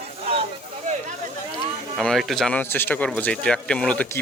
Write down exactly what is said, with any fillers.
আমরা একটু জানার চেষ্টা করব যে এই ট্রাকটি মূলত কি